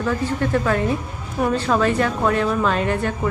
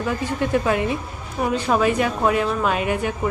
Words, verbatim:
বা কিছু খেতে পারিনি। আমি সবাই যা করে, আমার মায়েরা যা করে